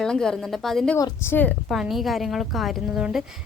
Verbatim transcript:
വെള്ളം കയറുന്നുണ്ട്. അപ്പോൾ അതിൻ്റെ കുറച്ച് പണി കാര്യങ്ങളൊക്കെ ആയിരുന്നതുകൊണ്ട്